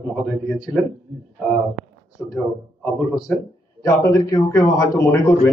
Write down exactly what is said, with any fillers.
মহোদয় দিয়েছিলেন শ্রদ্ধেয় আবুল হোসেন, যে আপনাদের কেউ কেউ হয়তো মনে করবেন